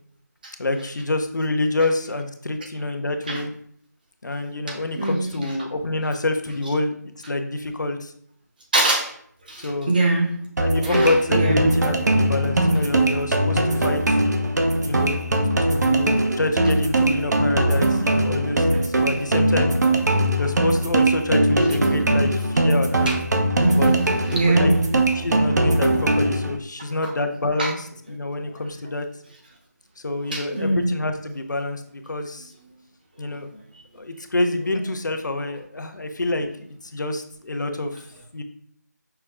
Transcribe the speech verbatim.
Like she just too religious and strict, you know, in that way. And you know, when it comes to opening herself to the world, it's like difficult. So Yeah. and even God said everything has to be balanced. You know, you're, you're supposed to fight, you know, to try to get into, you know, paradise and all those things. But at the same time, you're supposed to also try to live a great life here on earth. But but Yeah. like she's not doing that properly, so she's not that balanced, you know, when it comes to that. So you know, everything has to be balanced because you know it's crazy being too self-aware. I feel like it's just a lot of